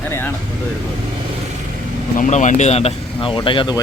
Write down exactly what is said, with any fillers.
അങ്ങനെയാണ് കൊണ്ടുവരുന്നത്. നമ്മുടെ വണ്ടി താണ്ടെ ആ ഓട്ടോക്കകത്ത്